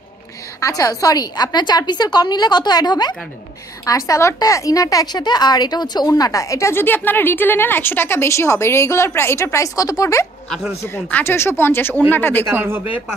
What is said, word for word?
আচ্ছা সরি, আপনার চার পিসের কম নিলে কত অ্যাড হবে? আর সালোয়ারটা ইনারটা একসাথে, আর এটা হচ্ছে ওড়নাটা। এটা যদি আপনারা রিটেলে নেন একশো টাকা বেশি হবে। রেগুলার এটার প্রাইস কত পড়বে? আঠারোশো পঞ্চাশ। ওড়নাটা দেখুন হবে